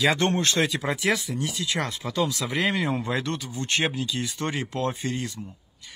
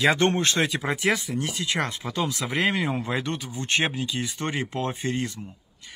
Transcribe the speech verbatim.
Я думаю, что эти протесты не сейчас, потом со временем войдут в учебники истории по аферизму.